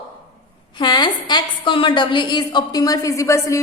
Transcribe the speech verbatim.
Hence, x, w is optimal feasible solution.